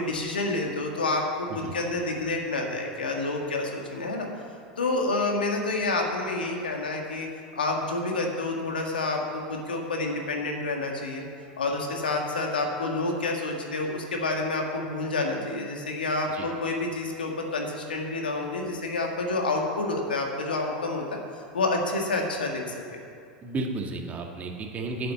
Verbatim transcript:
Decision लेते हो तो आपको हुँ, खुद हुँ। के अंदर रिग्रेट ना रहे, क्या लोग क्या सोचेंगे, है ना? तो अ, मेरा तो ये आखिर में यही कहना है कि आप जो भी करते हो थोड़ा-सा आपको खुद के ऊपर इंडिपेंडेंट रहना चाहिए और उसके साथ-साथ आपको लोग क्या सोच रहे हो उसके बारे में आपको भूल जाना चाहिए। जिससे कि आप जी। कोई भी चीज़ के ऊपर कंसिस्टेंटली रहोगे, जिससे कि आपका जो आउटपुट होता है, आपका जो आउटकम होता है, वो अच्छे से अच्छा दिख सके। बिल्कुल सही कहा आपने कि कहीं न कहीं